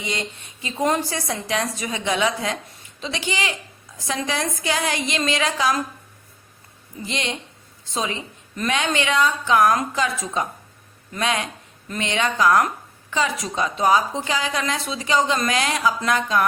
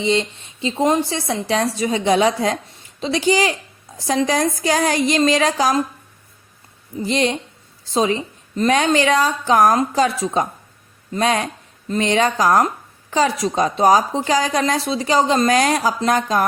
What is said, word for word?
ये कि कौन से सेंटेंस जो है गलत है। तो देखिए सेंटेंस क्या है, ये मेरा काम ये सॉरी मैं मेरा काम कर चुका, मैं मेरा काम कर चुका। तो आपको क्या करना है, शुद्ध क्या होगा, मैं अपना काम